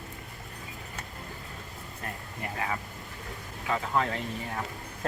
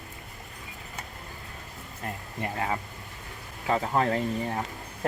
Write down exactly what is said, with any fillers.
เนี่ยนะครับก็จะห้อยไว้อย่างนี้นะครับ